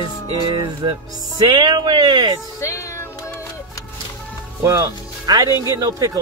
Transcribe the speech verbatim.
This is a sandwich. Sandwich. Well, I didn't get no pickle.